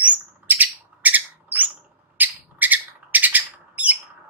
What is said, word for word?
(no speech)